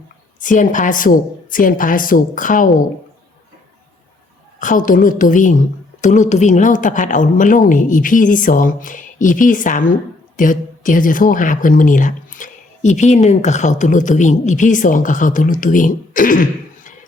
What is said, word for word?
เซียนผาสุกเซียนผาสุกเข้าเข้าตัวลุดตัววิ่งตัวลุดตัววิ่งเล่าตะพัดเอามาลงนี่อีพีที่สองอีพีสามเดี๋ยวเดี๋ยวจะโทรหาเพิ่นมื้อนี้ละอีพีหนึ่งกับเข้าตัวลุดตัววิ่งอีพีสองกับเข้าตัวลุดตัววิ่ง